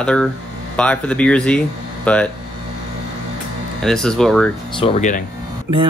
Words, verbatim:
rather buy for the B R Z, but and this is what we're this is what we're getting. Man.